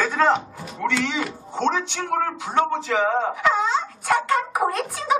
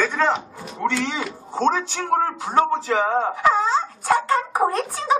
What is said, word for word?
얘들아, 우리 고래 친구를 불러보자. 아, 착한 고래 친구